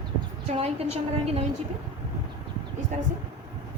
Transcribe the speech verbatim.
चढ़ाई का निशान लगाएंगे नौ इंची पे इस तरह से।